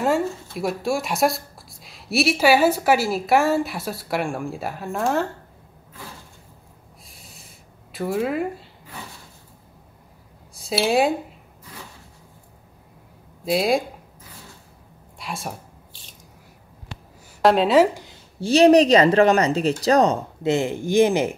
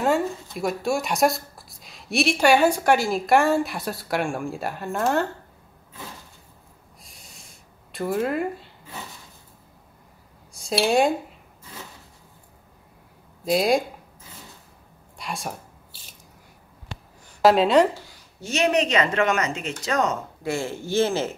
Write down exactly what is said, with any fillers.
이것도 다섯, 이 리터에 한 숟갈이니까 다섯 숟가락 넣습니다. 하나, 둘, 셋, 넷, 다섯. 그다음에는 이엠엑이 안 들어가면 안 되겠죠? 네, 이엠엑.